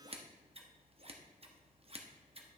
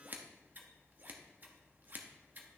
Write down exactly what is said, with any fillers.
(no speech)